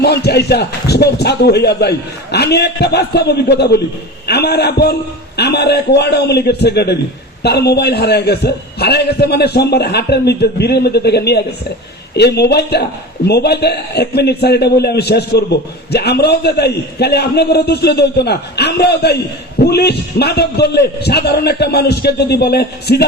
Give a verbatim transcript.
মঞ্চে আইসা সব সাধু হইয়া যায়। আমি একটা বাস্তব অভিজ্ঞতা বলি, আমার আপন আমার এক ওয়ার্ড আওয়ামী লীগের সেক্রেটারি, তার মোবাইল হারায় গেছে। হারায় গেছে মানে সোমবার হাটের মধ্যে ভিড়ের মধ্যে থেকে নিয়ে গেছে। এই মোবাইলটা মোবাইলটা এক মিনিট স্যার এটা বলে আমি শেষ করব যে আমরাও যে দায়ী, খালি আপনাদেরও দুষলে দইতো না, আমরাও দায়ী। পুলিশ মাদক ধরলে সাধারণ একটা মানুষকে যদি বলে